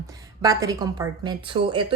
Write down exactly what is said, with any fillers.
battery compartment. So, ito